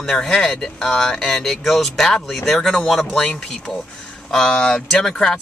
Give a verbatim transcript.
on their head uh, and it goes badly, they're going to want to blame people. Uh, Democrats